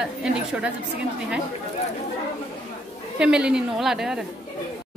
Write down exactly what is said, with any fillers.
एन्डिं शटआ जोबसिगोन दिनैहाय फेमिलिनि न'आव लादो आरो